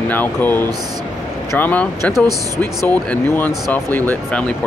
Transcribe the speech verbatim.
Naoko's drama, gentle, sweet-souled, and nuanced, softly lit family portrait.